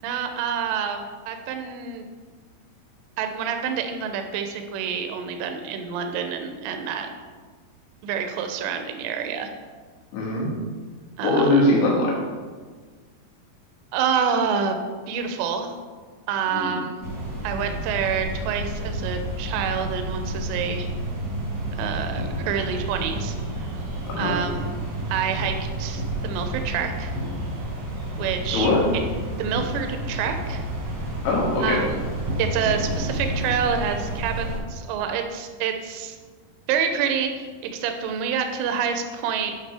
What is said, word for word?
No, uh, I've been I've, when I've been to England, I've basically only been in London and, and that very close surrounding area. Mm-hmm. What was um, New Zealand like? Uh, beautiful. Um, I went there twice as a child and once as a uh, early twenties. Uh-huh. Um, I hiked the Milford Trek, which it, the Milford Trek. Oh, okay. Um, it's a specific trail. It has cabins. A lot. It's it's very pretty, except when we got to the highest point,